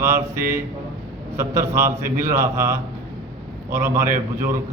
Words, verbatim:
से सत्तर साल से मिल रहा था और हमारे बुजुर्ग